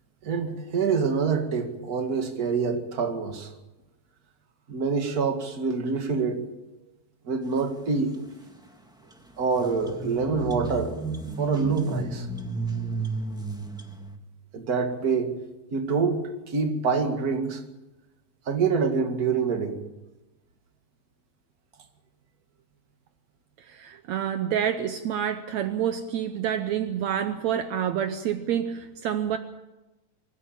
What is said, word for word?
And here is another tip, always carry a thermos. Many shops will refill it with not tea or lemon water for a low price. That way, you don't keep buying drinks again and again during the day. Uh, that smart thermos keeps the drink warm for hours, sipping someone